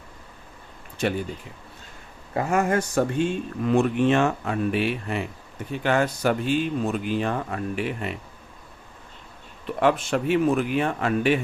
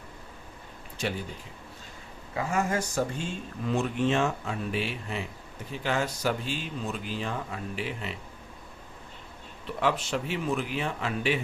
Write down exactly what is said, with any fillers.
चलिए देखें, कहा है सभी मुर्गियां अंडे हैं। देखिए कहा है सभी मुर्गियां अंडे हैं, तो अब सभी मुर्गियां अंडे हैं